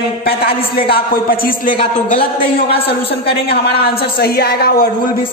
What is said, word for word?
पैंतालीस लेगा, कोई पच्चीस लेगा तो गलत नहीं होगा, सोल्यूशन करेंगे हमारा आंसर सही आएगा और रूल भी